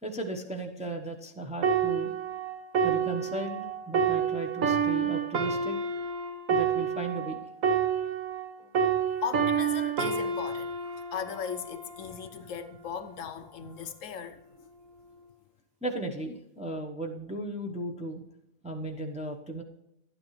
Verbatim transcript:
It's a disconnect uh, that's hard to reconcile, but I try to stay optimistic that we'll find a way. Optimism is important, otherwise, it's easy to get bogged down in despair. Definitely. Uh, what do you do to uh, maintain the optimism?